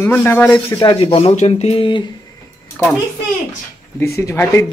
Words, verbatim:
हनुमान ढाबा सीता जी बनाऊँ कौन this is what is